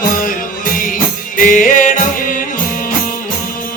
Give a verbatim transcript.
കരുണി